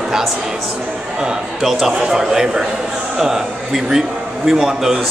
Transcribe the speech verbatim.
capacities uh, built up with our labor. Uh, we re we want those